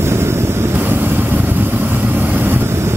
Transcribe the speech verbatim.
(no speech)